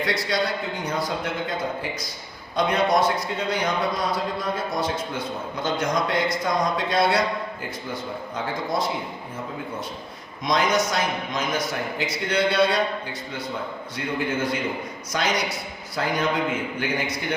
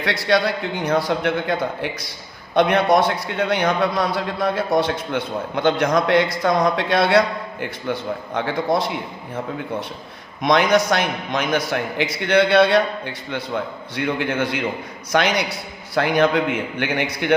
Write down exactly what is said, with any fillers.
F x क्या था, क्योंकि यहाँ सब जगह क्या था x। अब यहाँ cos x की जगह यहाँ पे अपना आंसर कितना आ गया, cos x प्लस वाई, मतलब जहाँ पे x था वहाँ पे क्या आ गया, x प्लस वाई, आगे तो cos ही है, यहाँ पे भी cos है। Minus sign, minus sign, x की जगह क्या आ गया, x प्लस वाई, जीरो की जगह जीरो, साइन x, साइन यहाँ पे भी है लेकिन x की जगह